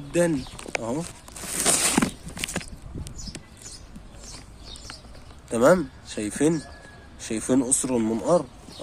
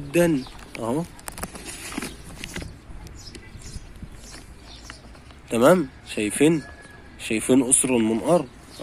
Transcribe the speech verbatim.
جدا اهو. تمام، شايفين شايفين قصر المنقار.